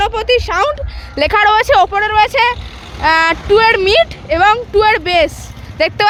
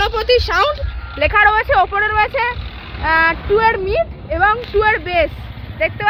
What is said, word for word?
প্রতি সাউন্ড লেখা রয়েছে, ওপরে রয়েছে টু এর মিড এবং টু এর বেস। দেখতে